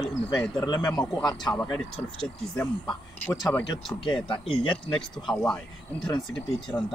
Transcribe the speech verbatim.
invite re le mema ko ga Thaba ka di twelve December ko Thaba ke together e yet next to Hawaii entrance ke thirty rand